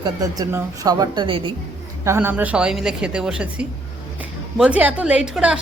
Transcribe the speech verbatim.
করার জন্য সবারটা রেডি। এখন আমরা সবাই মিলে খেতে বসেছি। বলছি এত লেট করে